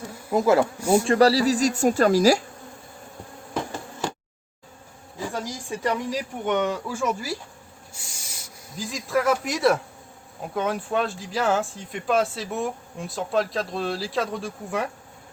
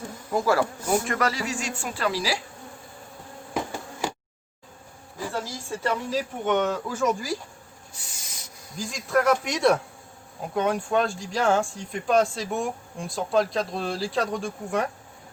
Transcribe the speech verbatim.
Donc voilà, donc bah, les visites sont terminées. Les amis, c'est terminé pour euh, aujourd'hui. Visite très rapide. Encore une fois, je dis bien, hein, s'il ne fait pas assez beau, on ne sort pas le cadre, les cadres de couvain.